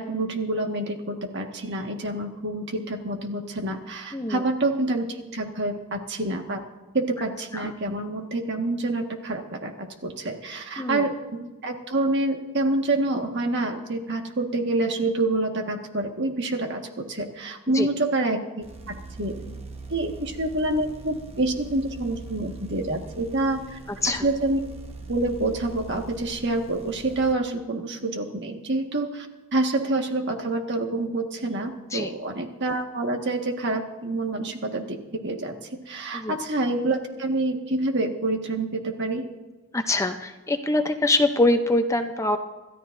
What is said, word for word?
Routine গুলো maintain করতে পারছি না। এই যে আমার ঘুম ঠিকঠাক মতো হচ্ছে না। হুম। খাবারটাও কিন্তু আমি ঠিকঠাকভাবে পাচ্ছি না বা খেতে পারছি না আরকি। আমার মধ্যে কেমন যেন একটা খারাপ লাগা কাজ করছে। আর হুম। উম এক ধরনের কেমন যেন হয় না যে কাজ করতে গেলে আসলে দুর্বলতা কাজ করে। ওই বিষয়টা কাজ করছে। জি। মনোযোগ আর একদিকে থাকছে। এই বিষয়গুলা নিয়ে খুব বেশি কিন্তু সমস্যার মধ্য দিয়ে যাচ্ছি। এটা আচ্ছা। আসলে যে আমি বলে বোঝাবো, কাউকে যে শেয়ার করব সেটাও আসলে কোন সুযোগ নেই। যেহেতু তার সাথেও আসলে কথাবার্তা ওরকম হচ্ছে না। তো জি। অনেকটা বলা যায় যে খারাপ মন মানসিকতার দিক থেকে যাচ্ছি। জি। আচ্ছা এগুলা থেকে আমি কিভাবে পরিত্রাণ পেতে পারি? আচ্ছা, এগুলা থেকে আসলে পরি পরিত্রাণ পাওয়া